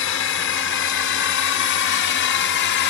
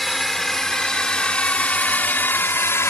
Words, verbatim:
(no speech)